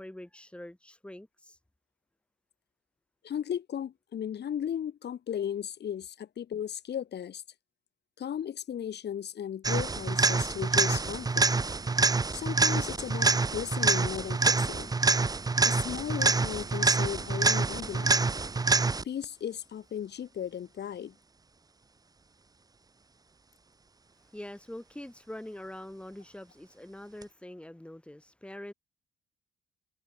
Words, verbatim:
average search shrinks? Handling com- I mean handling complaints is a people skill test. Calm explanations and clear answers reduce conflict. Sometimes it's about listening more than fixing. A small refine can save a long argument. Peace is often cheaper than pride. Yes, well, kids running around laundry shops is another thing I've noticed. Parents